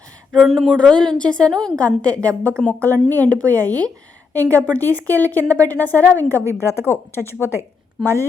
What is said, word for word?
రెండు మూడు రోజులు ఉంచేసాను, ఇంక అంతే దెబ్బకి మొక్కలన్నీ ఎండిపోయాయి. ఇంకప్పుడు తీసుకెళ్ళి కింద పెట్టినా సరే అవి ఇంక అవి బ్రతకవు, చచ్చిపోతాయి. మళ్ళీ